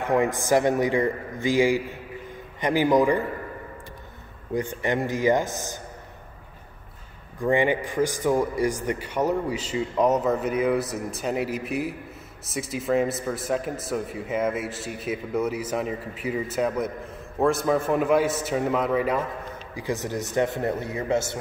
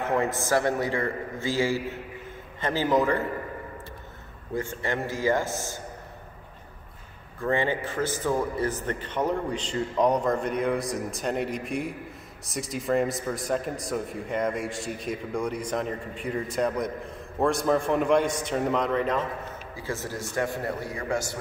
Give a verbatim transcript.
point seven liter V eight Hemi motor with M D S. Granite crystal is the color. We shoot all of our videos in ten eighty p, sixty frames per second, so if you have H D capabilities on your computer, tablet, or smartphone device, turn them on right now, because it is definitely your best way